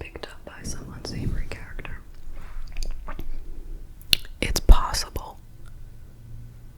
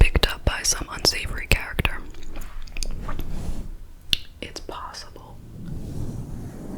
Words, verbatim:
picked up by some unsavory character. It's possible.